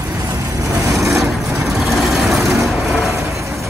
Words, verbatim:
(no speech)